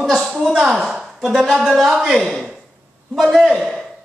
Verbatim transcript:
punas-punas, padala-dalangin. Mali.